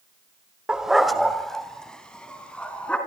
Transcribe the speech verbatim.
(no speech)